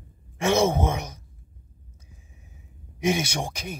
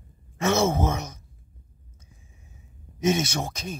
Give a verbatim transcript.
Hello, world. It is your king.